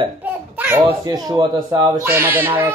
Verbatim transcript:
Os Yeshua, the salvation of the night.